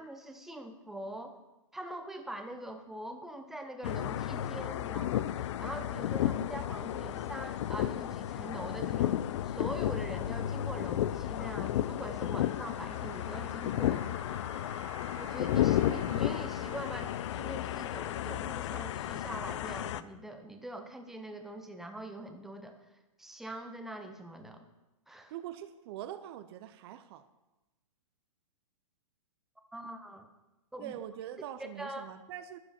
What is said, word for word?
他们是信佛，他们会把那个佛供在那个楼梯间，然后比如说他们家房子有三啊有几层楼的这种，所有的人都要经过楼梯那样，不管是晚上白天你都要经过。我觉得你习因为你习惯嘛，你就是走走上去下来这样，你都你都有看见那个东西，然后有很多的香在那里什么的。如果是佛的话，我觉得还好。啊，对，我觉得倒是没什么，但是